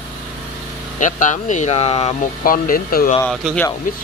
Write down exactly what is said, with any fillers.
F tám thì là một con đến từ thương hiệu Mitsubishi